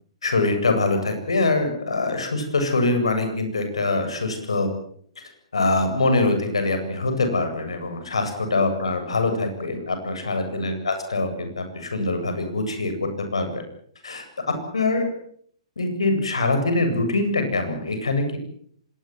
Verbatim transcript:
শরীরটা ভালো থাকবে। আর আ সুস্থ শরীর মানে কিন্তু একটা সুস্থ আ মনের অধিকারী আপনি হতে পারবেন এবং স্বাস্থ্যটাও আপনার ভালো থাকবে। আপনার সারাদিনের কাজটাও কিন্তু আপনি সুন্দরভাবে গুছিয়ে করতে পারবেন। তো আপনার এই যে সারাদিনের রুটিনটা কেমন? এখানে কি